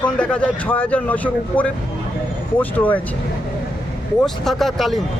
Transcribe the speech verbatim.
এখন দেখা যায় ছয় হাজার নশোর উপরে পোস্ট রয়েছে। পোস্ট থাকাকালীন